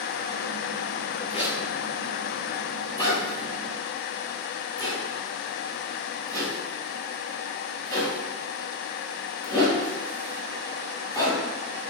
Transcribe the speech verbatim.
(no speech)